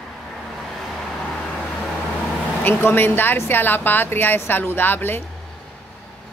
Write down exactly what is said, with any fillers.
Encomendarse a la patria es saludable.